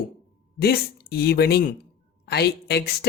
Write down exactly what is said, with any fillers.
This evening I extended